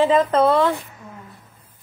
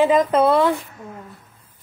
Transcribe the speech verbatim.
daw to.